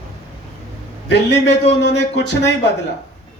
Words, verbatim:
दिल्ली में तो उन्होंने कुछ नहीं बदला,